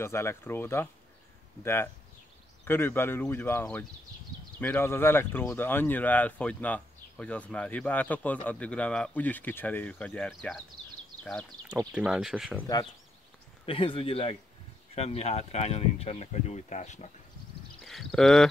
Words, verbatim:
az elektróda, de körülbelül úgy van, hogy mire az az elektróda annyira elfogyna, hogy az már hibát okoz, addigra már úgyis kicseréljük a gyertyát. Tehát, optimális eset. Tehát pénzügyileg semmi hátránya nincs ennek a gyújtásnak. Ö,